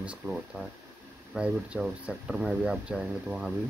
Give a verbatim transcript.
मुश्किल होता है। प्राइवेट जॉब सेक्टर में भी आप जाएंगे तो वहाँ भी